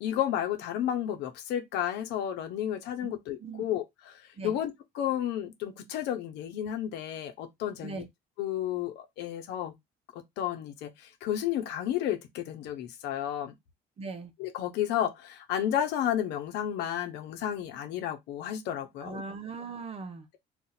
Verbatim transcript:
'이거 말고 다른 방법이 없을까?' 해서 러닝을 찾은 것도 음. 있고 네. 요건 쪼끔 좀 구체적인 예이긴 한데 어떤 제가 네. 유튜브에서 어떤 이제 교수님 강의를 듣게 된 적이 있어요. 네. 근데 거기서 앉아서 하는 명상만 명상이 아니라고 하시더라고요. 아.